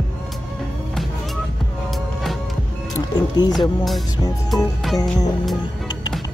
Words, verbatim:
I think these are more expensive than